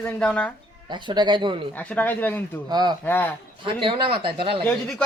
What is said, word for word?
দাও না একশো টাকায় দিওনি একশো টাকায় দিবা কিন্তু হ্যাঁ কেউ না মাথায় ধরা লাগে কেউ যদি